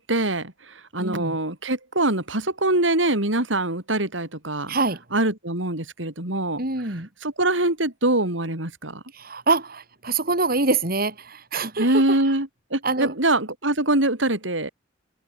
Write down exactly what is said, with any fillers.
で、あうん。の、結構、あの、パソコンでね、皆さん打たれたりとかはい。あると思うんですけれども、うん。そこら辺ってどう思われますか？あ、パソコンの方がいいですね。へえ。え、え、あのじゃあ、ごパソコンで打たれて